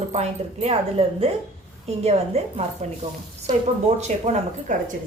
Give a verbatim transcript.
ஒரு பாயிண்ட் இருக்கு இல்லையா, அதுலேருந்து இங்கே வந்து மார்க் பண்ணிக்கோங்க. ஸோ இப்போ போட் ஷேப்பும் நமக்கு கிடச்சிருச்சு.